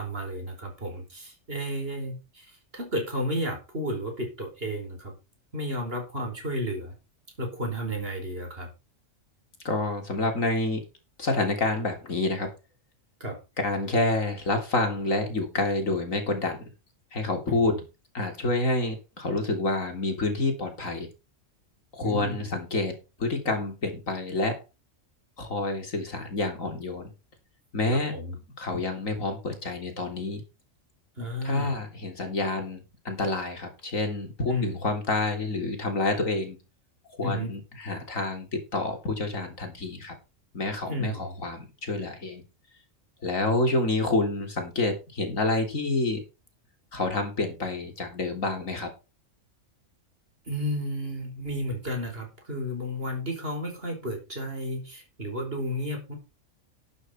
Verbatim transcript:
ตามมาเลยนะครับผม เอ๊ ถ้าเกิดเขาไม่อยากพูด หรือว่าปิดตัวเองอะครับ ไม่ยอมรับความช่วยเหลือ เราควรทำยังไงดีอะครับ? ก็สำหรับในสถานการณ์แบบนี้นะครับ ครับ การแค่รับฟังและอยู่ใกล้โดยไม่กดดันให้เขาพูด อาจช่วยให้เขารู้สึกว่ามีพื้นที่ปลอดภัย คอืวรสัม งเกตพฤติกรรมเปลี่ยนไป และคอยสื่อสารอย่างอ่อนโยน แม้ครับผม เขายังไม่พร้อมเปิดใจในตอนนี้ อถ้าา เห็นสัญญาณอันตรายครับ เช่น พูดถึงอืม ความตาย หรือทำร้ายตัวเอง คอือฮึ วรหาทางติดต่อผู้เชี่ยวชาญทันทีครับ แม้เขาไม่ขออืม ความช่วยเหลือเอง แล้วช่วงนี้คุณสังเกตเห็นอะไรที่เขาทำเปลี่ยนไปจากเดิมบ้างไหมครับ? อืม มีเหมือนกันนะครับ คือบางวันที่เขาไม่ค่อยเปิดใจ หรือว่าดูเงียบ อ